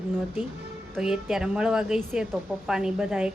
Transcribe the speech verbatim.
નહોતી તો એ અત્યારે મળવા ગઈ છે. તો પપ્પાની બધા